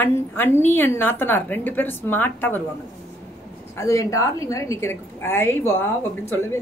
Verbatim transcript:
அண்ணி அண்ட் நாத்தனார் ரெண்டு பேரும் ஸ்மார்ட்டா வருவாங்க. அது என் டார்லிங் வேற இன்னைக்கு எனக்கு ஐ வா அப்படின்னு சொல்லவே